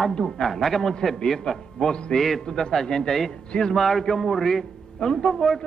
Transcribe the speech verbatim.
Ah, não é que é muito ser besta. Você, toda essa gente aí, cismaram que eu morri. Eu não tô morto,